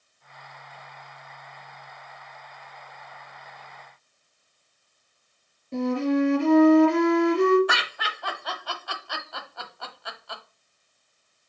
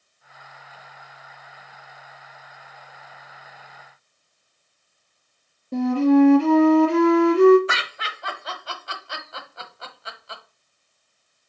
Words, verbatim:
(no speech)